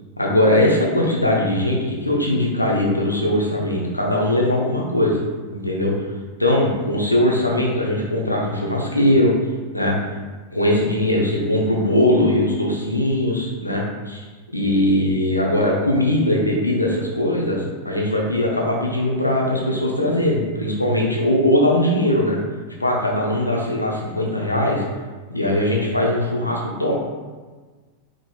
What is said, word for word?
Agora, essa quantidade de gente, o que que eu te indicaria pelo seu orçamento? Cada um levar alguma coisa, entendeu? Então, com o seu orçamento, a gente contrata um churrasqueiro, né? Com esse dinheiro, você compra o bolo e os docinhos, né? E agora, comida e bebida, essas coisas, a gente vai pe- acabar pedindo para as pessoas trazerem, principalmente, ou, ou dar um dinheiro, né? Tipo, ah, cada um dá, sei lá, cinquenta reais, e aí a gente faz um churrasco top.